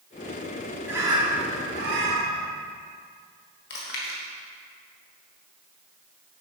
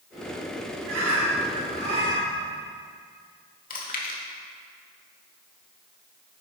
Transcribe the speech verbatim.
(no speech)